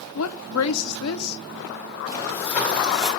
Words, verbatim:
What race is this?